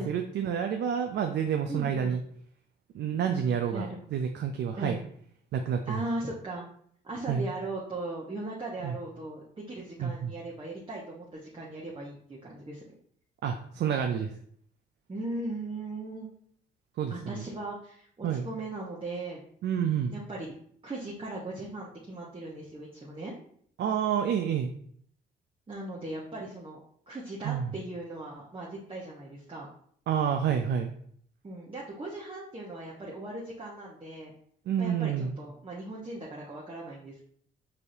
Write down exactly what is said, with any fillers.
するっていうのであれば、まあ全然もうその間に何時にやろうがね、全然関係は、はい、ね。なくなってます。ああ、そっか。朝ではい。やろうと、夜中であろうと、できる時間にやれば、やりたいと思った時間にやればいいっていう感じですね。あ、そんな感じです。うーん。そうですね。私はおはい。勤めなので、うんうん。やっぱりくじからごじはんって決まってるんですよ、一応ね。ああ、ええ、ええ。なので、やっぱりそのくじだってうん。いうのは、まあ絶対じゃないですか。ああ、はいはい。うん。で、あとごじはんっていうのはやっぱり終わる時間なんで、うまあ、やっぱりちょっん。と、まあ日本人だからかわからないんです